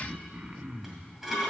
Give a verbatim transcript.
(no speech)